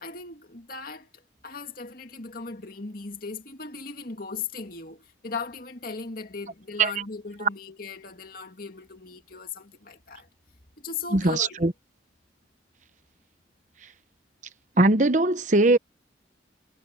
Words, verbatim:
I think that has definitely become a dream these days. People believe in ghosting you without even telling that they, they'll not be able to make it or they'll not be able to meet you or something like that, which is so That's weird. true. And they don't say